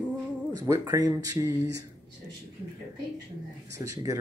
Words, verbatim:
Ooh, it's whipped cream cheese. So she can get a picture in there. So she can get her